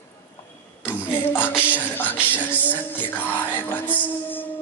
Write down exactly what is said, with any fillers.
तुमने अक्षर अक्षर सत्य कहा है वत्स।